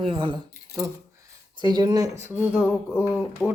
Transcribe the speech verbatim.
খুবই ভালো। তো সেই জন্যে শুধু তো ও